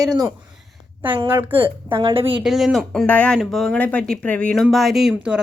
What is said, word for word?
ായിരുന്നു തങ്ങൾക്ക് തങ്ങളുടെ വീട്ടിൽ നിന്നും ഉണ്ടായ അനുഭവങ്ങളെപ്പറ്റി പ്രവീണും ഭാര്യയും തുറന്നു